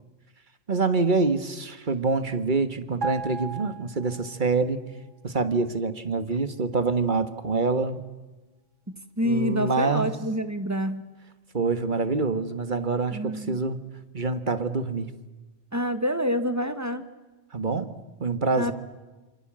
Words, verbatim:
Mas, amiga, é isso. Foi bom te ver, te encontrar. Entrei aqui pra falar com você dessa série. Eu sabia que você já tinha visto, eu estava animado com ela. Sim, não, foi ótimo Mas relembrar. foi, foi maravilhoso. Mas agora eu acho que eu preciso jantar para dormir. Ah, beleza, vai lá. Tá bom? Foi um prazer. Tá